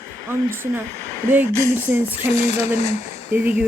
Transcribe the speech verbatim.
Amcasına buraya gelirseniz kendinizi alırım dediği gibi